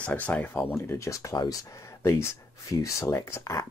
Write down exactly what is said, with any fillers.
So say if I wanted to just close these few select apps